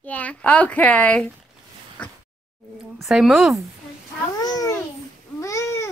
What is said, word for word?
Yeah. Okay. Say move. Move.